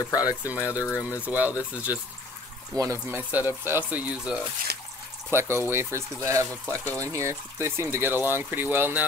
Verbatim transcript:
products in my other room as well. This is just one of my setups. I also use a Pleco wafers because I have a Pleco in here. They seem to get along pretty well now.